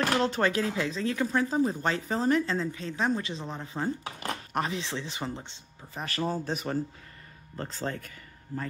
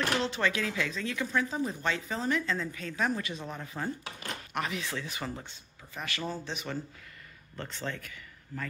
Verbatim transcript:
like little toy guinea pigs, and you can print them with white filament and then paint them, which is a lot of fun. Obviously, this one looks professional. This one looks like my